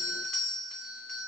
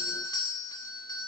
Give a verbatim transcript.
(no speech)